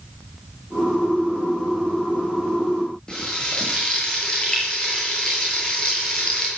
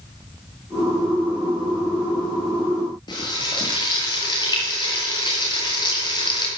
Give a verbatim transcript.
(no speech)